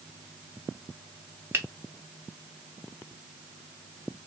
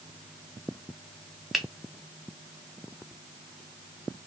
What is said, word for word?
(no speech)